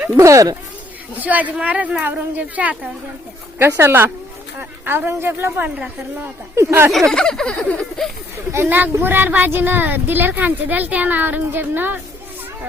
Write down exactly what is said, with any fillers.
बर. शिवाजी महाराज ना औरंगजेबच्या हातावर गेलते. कशाला? औरंगजेबला पांढरा करणं होता. नागपुरार बाजीनं दिलेर खानचे दिलते ना औरंगजेबनं